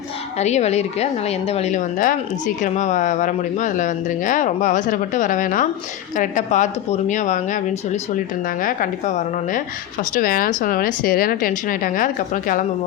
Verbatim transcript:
நிறைய வழி இருக்குது. அதனால் எந்த வழியில் வந்தால் சீக்கிரமாக வ வர முடியுமோ அதில் வந்துடுங்க. ரொம்ப அவசரப்பட்டு வர வேணாம், கரெக்டாக பார்த்து பொறுமையாக வாங்க அப்படின்னு சொல்லி சொல்லிட்டு இருந்தாங்க. கண்டிப்பாக வரணும்னு ஃபஸ்ட்டு வேணாம்னு சொன்ன உடனே சரியான டென்ஷன் ஆகிட்டாங்க. அதுக்கப்புறம் கிளம்பும்